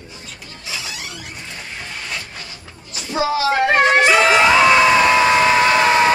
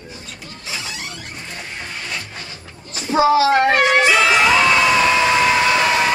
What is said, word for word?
Surprise!